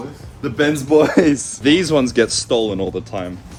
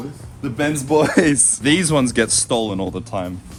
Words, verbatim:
The Benz boys. These ones get stolen all the time.